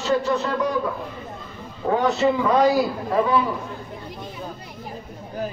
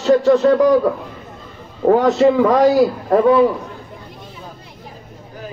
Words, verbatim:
স্বেচ্ছাসেবক ওয়াসিম ভাই এবং